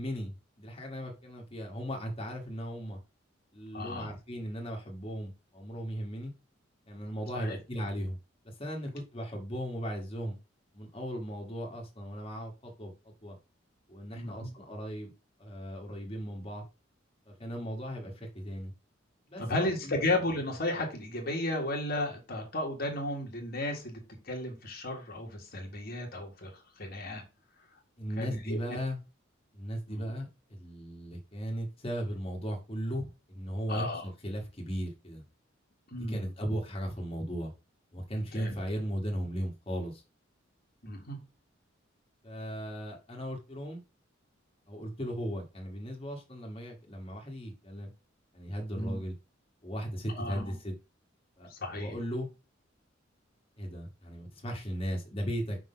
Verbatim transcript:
ميني، دي الحاجات اللي أنا باتكلّم فيها، هم أنت عارف إن هم لو آه. عارفين إن أنا باحبهم عمرهم يهمّني، كان الموضوع هيبقى صحيح. تقيل عليهم، بس أنا إنّي كنت باحبهم وباعزّهم من أول الموضوع أصلًا وأنا معاهم خطوة بخطوة، وإن إحنا اهم. أصلًا قرايب آآ قريّبين من بعض، فكان الموضوع هيبقى بشكل تاني، طَب بس هل برضه استجابوا لنصايحك الإيجابية والّا طأطأوا ودانهم للناس اللي بتتكلّم في الشر أو في السلبيات أو في خناقة؟ كان الناس دي إيه إيه بقى الناس دي إمم. بقى اللي كانت سبب الموضوع كلّه إن هو يحصل آه. خلاف كبير كده، دي كانت إمم. أبوخ حاجة في الموضوع، وما كانش ينفع فهمت. يرموا ودانهم ليهم خالص. اهم. فأنا قُلت لهم أو قُلت له هو، يعني بالنسبة أصلًا لمّا ي لمّا واحد ييجي يتكلّم يعني يهدّي إمم. الراجل، وواحدة سِت تهدّي آه. السِت، ف صحيح. فباقول له: "إيه ده؟ يعني ما تسمعش للناس، ده بيتك."